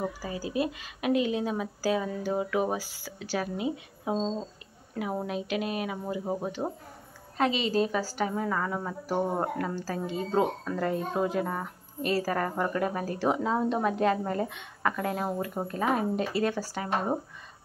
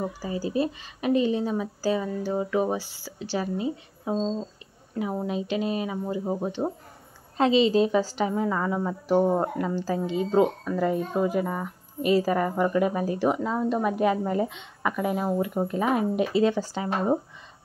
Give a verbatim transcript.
ಹೋಗ್ತಾ ಇದ್ದೀವಿ. ಆ್ಯಂಡ್ ಇಲ್ಲಿಂದ ಮತ್ತೆ ಒಂದು ಟೂ ಅವರ್ಸ್ ಜರ್ನಿ. ನಾವು ನಾವು ನೈಟೇ ನಮ್ಮೂರಿಗೆ ಹೋಗೋದು. ಹಾಗೆ ಇದೇ ಫಸ್ಟ್ ಟೈಮ್ ನಾನು ಮತ್ತು ನಮ್ಮ ತಂಗಿ ಇಬ್ಬರು ಅಂದರೆ ಇಬ್ಬರು ಜನ ಈ ಥರ ಹೊರಗಡೆ ಬಂದಿದ್ದು. ನಾವೊಂದು ಮದುವೆ ಆದಮೇಲೆ ಆ ಕಡೆ ನಾವು ಊರಿಗೆ ಹೋಗಿಲ್ಲ. ಆ್ಯಂಡ್ ಇದೇ ಫಸ್ಟ್ ಟೈಮ್ ಅವಳು